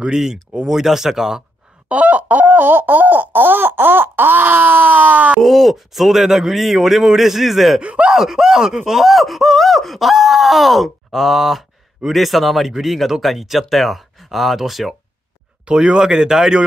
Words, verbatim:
グリーン、思い出したか？あ、あ、あ、あ、あ、あ、あおお、そうだよな、グリーン、俺も嬉しいぜ。あ、あ、あ、あ、あ、あー、嬉しさのあまりグリーンがどっかに行っちゃったよ。あー、どうしよう。というわけで、大量